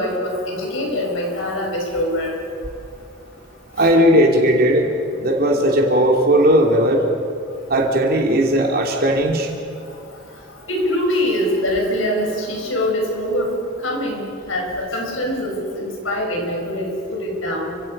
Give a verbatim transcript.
was educated by Tara Westover. I really educated. That was such a powerful level. Her journey is astonishing. It truly is. The resilience she showed is overcoming her circumstances is inspiring. I couldn't put it down.